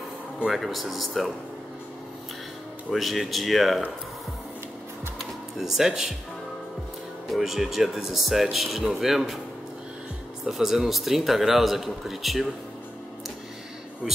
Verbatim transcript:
Como é que vocês estão? Hoje é dia dezessete? Hoje é dia dezessete de novembro. Está fazendo uns trinta graus aqui em Curitiba.